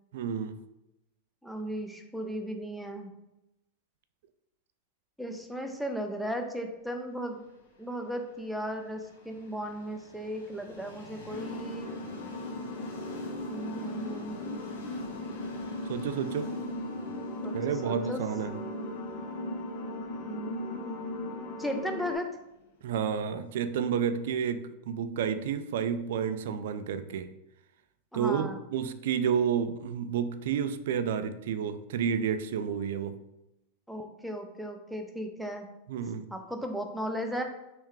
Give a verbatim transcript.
हुँ। अमरीश पुरी भी नहीं है। इसमें से लग रहा है चेतन भग भगत या रस्किन बॉन्ड में से एक लग रहा है मुझे कोई। हम्म, हम्म, हम्म, हम्म। सोचो सोचो। सोचो अरे बहुत सोचो। आसान है। चेतन भगत। हाँ, चेतन भगत की एक बुक आई थी फाइव पॉइंट समवन करके। तो हाँ। उसकी जो बुक थी उस पे आधारित थी वो, थ्री इडियट्स जो मूवी है वो। ओके ओके ओके ठीक है। हम्म। आपको तो बहुत नॉलेज है।